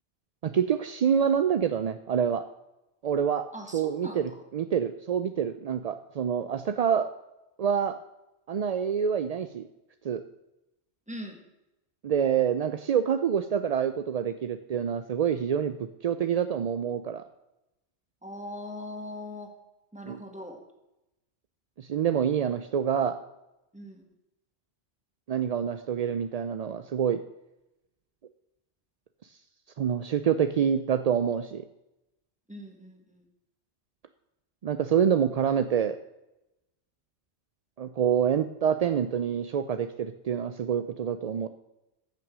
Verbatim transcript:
まあ、結局神話なんだけどね、あれは。俺はそう見てる、見てる、そう見てる。なんか、その、アシタカは、あんな英雄はいないし、普通。うん。で、なんか死を覚悟したからああいうことができるっていうのは、すごい非常に仏教的だとも思うから。あー、なるほど。死んでもいいあの人が、うん、何かを成し遂げるみたいなのは、すごい、その宗教的だと思うし。うんうんうん。なんかそういうのも絡めて、こうエンターテインメントに昇華できてるっていうのはすごいことだと思う。